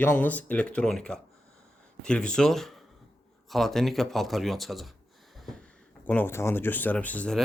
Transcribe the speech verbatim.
Yalnız elektronika. Televizor, xalatenlik və paltaryon çıxacaq. Qonaq otağını da göstərim sizlərə.